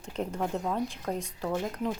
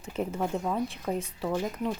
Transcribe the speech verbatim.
Таких два диванчика і столик. Ну,